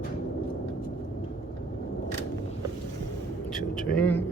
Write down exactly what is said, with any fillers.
Children.